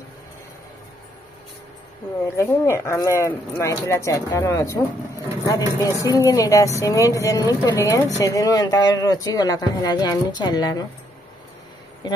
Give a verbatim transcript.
लेकिन आमे माइला चारटा न अच्छु अरे बेसिन दिन इडा सीमेंट जेन नि कोलिए से दिन एंता रची गला काहेला जे आनी छाड़ला न।